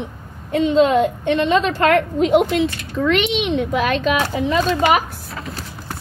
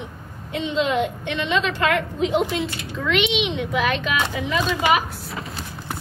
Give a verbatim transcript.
In the in another part, we opened green, but I got another box